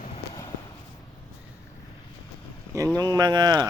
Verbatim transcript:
Yan yung mga